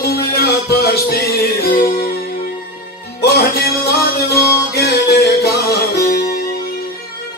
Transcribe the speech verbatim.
उमरा पश्ती ओह दिन लाद वो गेले का